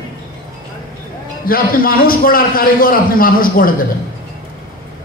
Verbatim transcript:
যে আপনি মানুষ গড়ার কারিগর, আপনি মানুষ গড়ে দেবেন।